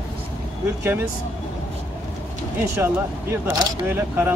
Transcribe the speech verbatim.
ülkemiz inşallah bir daha böyle karanlık